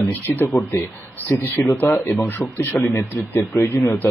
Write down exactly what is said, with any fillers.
নিশ্চিত করতে স্থিতিশীলতা এবং শক্তিশালী নেতৃত্বের প্রয়োজনীয়তা